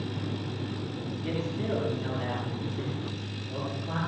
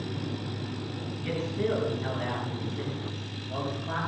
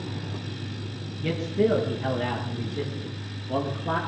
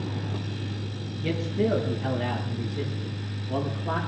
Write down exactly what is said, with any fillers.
Yet still he held out and resisted, while the clock